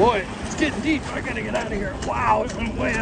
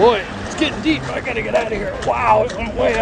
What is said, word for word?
Boy, it's getting deep. I gotta get out of here. Wow, it went way up.